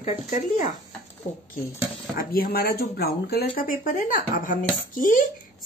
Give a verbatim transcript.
Cut कर लिया। Okay, अब ये हमारा जो ब्राउन कलर का पेपर है ना, अब हम इसकी